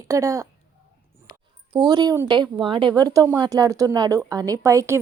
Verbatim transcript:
ఇక్కడ పూరి ఉంటే వాడెవరితో మాట్లాడుతున్నాడు అని పైకి